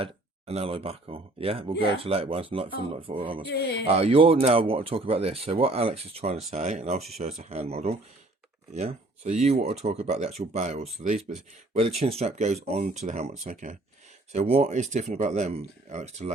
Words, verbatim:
an alloy buckle. Yeah, we'll yeah. go to later ones, not from oh. not for onwards. Yeah, yeah, yeah. Uh, you're now want to talk about this. So what Alex is trying to say, and I'll show us a hand model. Yeah. So you want to talk about the actual bails. So these bits where the chin strap goes onto the helmets. Okay. So what is different about them, Alex, to